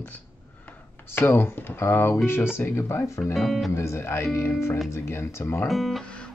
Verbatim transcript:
So uh, we shall say goodbye for now and visit Ivy and friends again tomorrow.